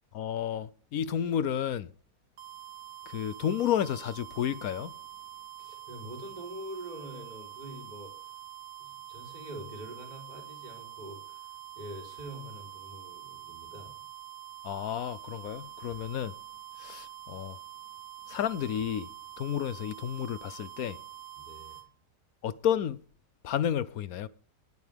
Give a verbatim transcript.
어, 이 동물은 그 동물원에서 자주 보일까요? 예, 모든 동물원에는 거의 뭐 전 세계 어디를 가나 빠지지 않고 예, 수용하는 동물입니다. 아, 그런가요? 그러면은 어, 사람들이 동물원에서 이 동물을 봤을 때 네. 어떤 반응을 보이나요?